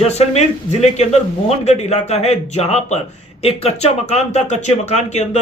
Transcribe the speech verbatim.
जैसलमेर जिले के अंदर मोहनगढ़ इलाका है, जहां पर एक कच्चा मकान था। कच्चे मकान के अंदर